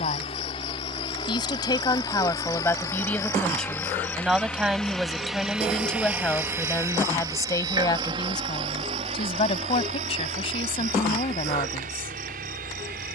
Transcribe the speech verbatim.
He used to take on powerful about the beauty of the country, and all the time he was a turning it into a hell for them that had to stay here after he was gone. 'Tis but a poor picture, for she is something more than all this.